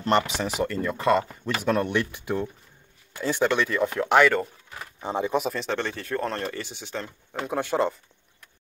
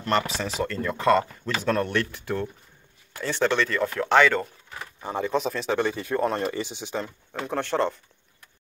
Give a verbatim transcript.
map sensor in your car, which is going to lead to instability of your idle. And at the cost of instability, if you on on your A C system, then it's going to shut off.